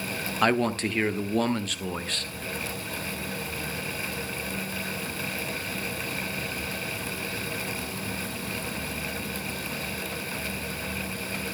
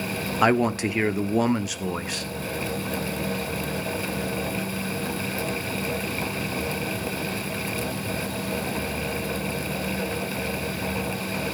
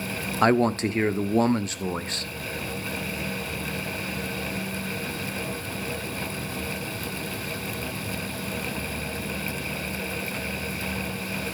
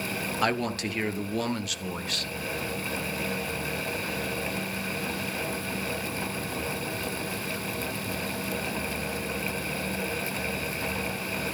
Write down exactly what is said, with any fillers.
I want to hear the woman's voice.